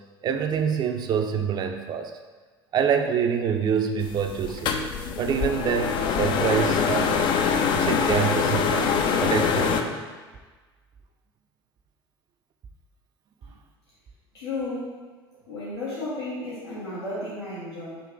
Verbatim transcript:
Everything seems so simple and fast. I like reading reviews before choosing, but even then, the price sit down isn't what I think. True, window shopping is another thing I enjoy.